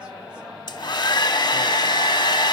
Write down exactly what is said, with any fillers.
(no speech)